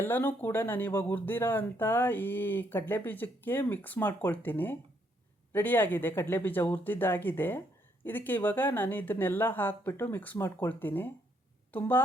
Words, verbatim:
ಎಲ್ಲನೂ ಕೂಡ ನಾನು ಇವಾಗ ಹುರಿದಿರೋ ಅಂಥ ಈ ಕಡಲೆ ಬೀಜಕ್ಕೆ ಮಿಕ್ಸ್ ಮಾಡ್ಕೊಳ್ತೀನಿ. ರೆಡಿಯಾಗಿದೆ, ಕಡಲೆ ಬೀಜ ಹುರಿದಿದ್ದಾಗಿದೆ. ಇದಕ್ಕೆ ಇವಾಗ ನಾನು ಇದನ್ನೆಲ್ಲ ಹಾಕಿಬಿಟ್ಟು ಮಿಕ್ಸ್ ಮಾಡ್ಕೊಳ್ತೀನಿ. ತುಂಬ